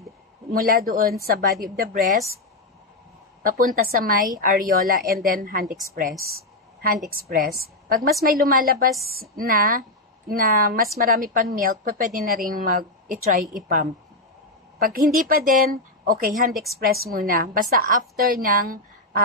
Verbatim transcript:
mula doon sa body of the breast, papunta sa may areola and then hand express. Hand express. Pag mas may lumalabas na, na mas marami pang milk, pwede na rin mag-try i-pump. Pag hindi pa din, okay, hand express muna. Basta after ng